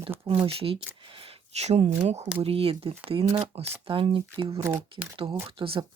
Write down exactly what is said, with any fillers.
Допоможіть, чому хворіє дитина останні півроки, того, хто запитує.